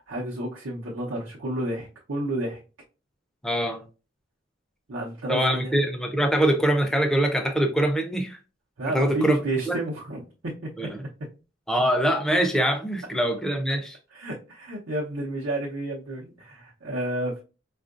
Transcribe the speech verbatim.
حاجز اقسم بالله طرش، كله ضحك كله ضحك. اه لا انت طبعا لازم لما ت- لما تروح تاخد الكرة من خالك يقول لك هتاخد الكرة مني. لا هتاخد الكرة مفيش من خالك. بيشتموا. اه لا ماشي يا عم، لو كده ماشي. يا ابن مش عارف ايه يا ابن. آه